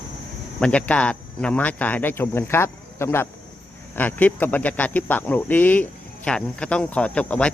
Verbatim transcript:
บรรยากาศนำมาให้ถ่ายได้ชมกันครับสำหรับคลิปกับบรรยากาศที่ปากหนูนี้ฉันก็ต้องขอจบเอาไว้